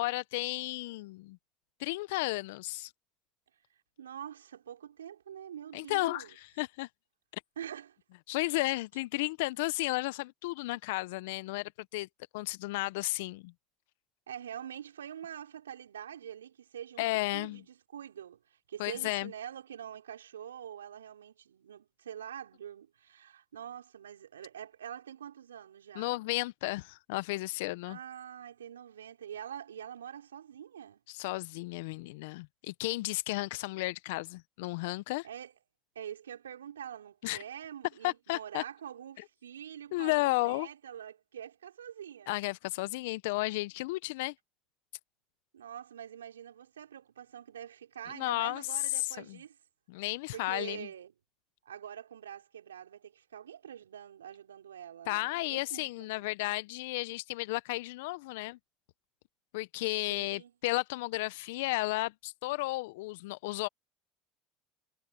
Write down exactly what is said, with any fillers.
Agora tem trinta anos. Nossa, pouco tempo, né? Meu Então, Deus. pois é, tem trinta. Então, assim, ela já sabe tudo na casa, né? Não era pra ter acontecido nada assim. É, realmente foi uma fatalidade ali, que seja um pouquinho É, de descuido, que pois seja o é. chinelo que não encaixou, ou ela realmente, não- sei lá, dur- nossa, mas é- é- ela tem quantos anos já? Noventa ela fez esse ano. Ai, tem noventa. E ela, e ela mora sozinha. Sozinha, menina. E quem disse que arranca essa mulher de casa? Não arranca? É, é isso que eu ia perguntar. Ela não quer ir morar com algum filho, com algum Não. neto, ela quer ficar sozinha. Ela quer ficar sozinha, então a gente que lute, né? Nossa, mas imagina você a preocupação que deve ficar, ainda mais agora Nossa, depois disso, nem me fale. porque agora com o braço quebrado vai ter que ficar alguém para ajudando, ajudando ela, né? Tá, e Imagina assim, na como. verdade, a gente tem medo dela cair de novo, né? Porque Sim. pela tomografia ela estourou os, no- os